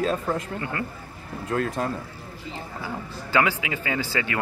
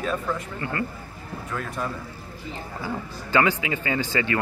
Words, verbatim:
Yeah, freshman. Mm-hmm. Enjoy your time there. Wow. Dumbest thing a fan has said to you